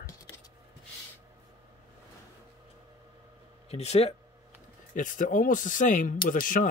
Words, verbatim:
Can you see it? It's the, almost the same with a shine.